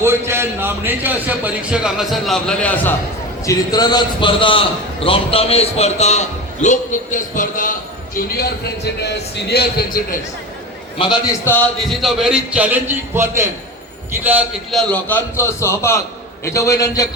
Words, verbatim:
गोंयचे नामनेचे असे परीक्षक हांगासर लाभलेले आसा। चित्ररथ स्पर्धा, रोमटामे स्पर्धा, लोकनृत्य स्पर्धा, junior fancy dress, senior fancy dress. म्हाका दिसता दिस is a very challenging for them, कित्याक इतल्या लोकांचो सहभाग हेच्या वयल्यान जे